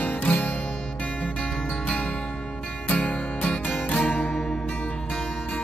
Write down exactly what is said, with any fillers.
(no speech)